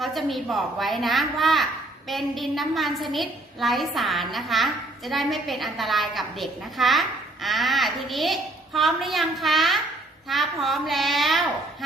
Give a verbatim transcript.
เขาจะมีบอกไว้นะว่าเป็นดินน้ำมันชนิดไร้สารนะคะจะได้ไม่เป็นอันตรายกับเด็กนะคะอ่าทีนี้พร้อมหรือยังคะถ้าพร้อมแล้ว